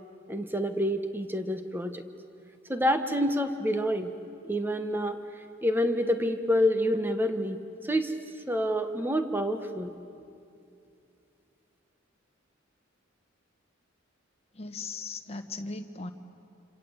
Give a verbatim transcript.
and celebrate each other's projects. So that sense of belonging, even uh, even with the people you never meet, so it's uh, more powerful. Yes, that's a great point.